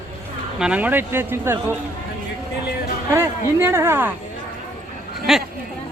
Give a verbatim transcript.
మనం కూడా ఇట్లా వచ్చింది సరిపో. అరే ఇన్నేడరా